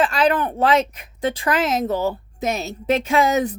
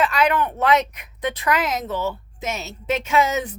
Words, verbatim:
I don't like the triangle thing, because